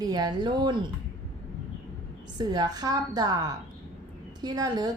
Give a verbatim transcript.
เหรียญรุ่นเสือคาบดาบที่ระลึก